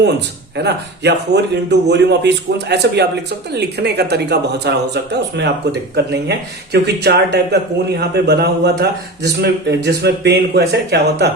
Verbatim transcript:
Cons, है ना, या four into volume of each cons, ऐसे भी आप लिख सकते हो। लिखने का तरीका बहुत सारा हो सकता है, उसमें आपको दिक्कत नहीं है, क्योंकि चार टाइप का कोन यहाँ पे बना हुआ था, जिसमें जिसमें पेन को ऐसे क्या होता